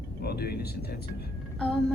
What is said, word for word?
What do you listen attentive? Um,